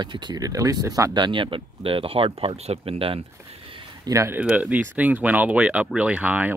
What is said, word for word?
electrocuted. At least it's not done yet, but the, the hard parts have been done. You know, the, these things went all the way up really high.